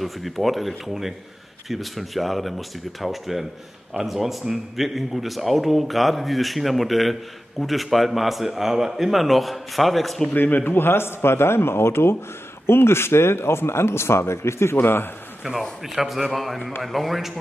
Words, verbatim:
Für die Bordelektronik vier bis fünf Jahre, dann muss die getauscht werden. Ansonsten wirklich ein gutes Auto, gerade dieses China-Modell, gute Spaltmaße, aber immer noch Fahrwerksprobleme. Du hast bei deinem Auto umgestellt auf ein anderes Fahrwerk, richtig? Oder? Genau, ich habe selber ein, ein Long-Range-Modell.